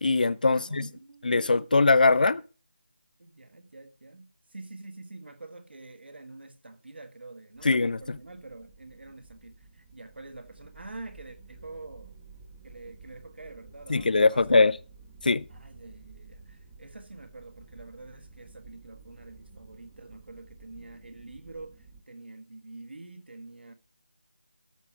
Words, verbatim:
y entonces le Ah, soltó la garra. ya, ya, ya. Sí, sí, sí, sí, sí. Me acuerdo que era en una estampida, creo, de. No me Sí, acuerdo no cuál está. animal, pero en- era una estampida. Ya, ¿cuál es la persona? Ah, que le dejó. Que le, que le dejó caer, ¿verdad? Sí, A que le un dejó pasto. caer. Sí. Ah, ya, ya, ya, ya. Esa sí me acuerdo, porque la verdad es que esa película fue una de mis favoritas. Me acuerdo que tenía el libro, tenía el D V D, tenía